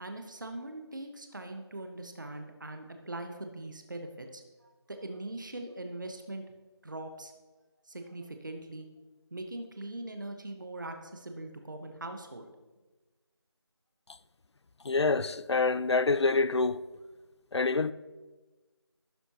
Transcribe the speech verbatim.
And if someone takes time to understand and apply for these benefits, the initial investment drops significantly, making clean energy more accessible to common household. Yes, and that is very true. And even